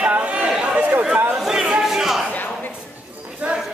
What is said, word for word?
Let's go, Tyler.